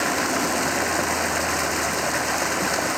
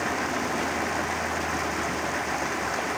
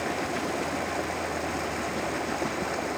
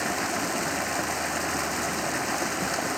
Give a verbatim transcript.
(no speech)